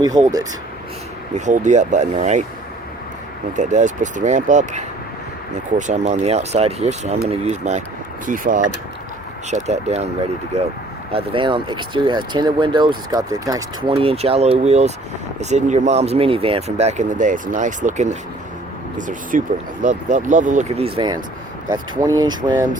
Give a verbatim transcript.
We hold it. We hold the up button, alright? What that does, puts the ramp up. And of course I'm on the outside here, so I'm going to use my key fob, shut that down, and ready to go. Uh, the van on the exterior has tinted windows. It's got the nice twenty inch alloy wheels. This isn't your mom's minivan from back in the day. It's a nice looking, these are super. I love, love, love the look of these vans. Got twenty inch rims.